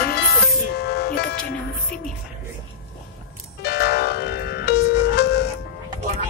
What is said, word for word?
YouTube channel Vini Fahri.